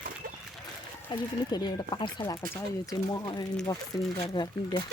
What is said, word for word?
आज पनि फेरि एउटा पार्सल आएको छ। यो चाहिँ म अनबक्सिङ गरेर पनि देखाउँछु।